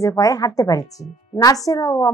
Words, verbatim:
যে পায়ে হাঁটতে পারছি। নার্সেরাও